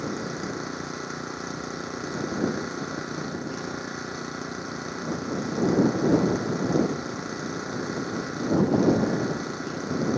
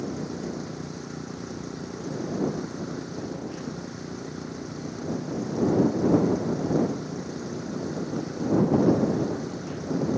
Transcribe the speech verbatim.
(no speech)